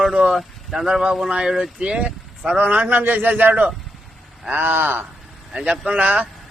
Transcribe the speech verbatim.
చంద్రబాబు నాయుడు వచ్చి సర్వనాశనం చేసేసాడు. నేను చెప్తున్నా